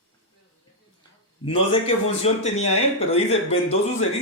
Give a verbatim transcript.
No sé qué función tenía él, pero dice, vendó sus heridas.